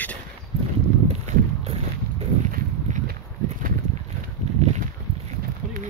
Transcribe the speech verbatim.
What do you mean?